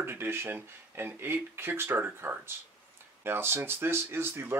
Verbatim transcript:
edition and eight Kickstarter cards. Now, since this is the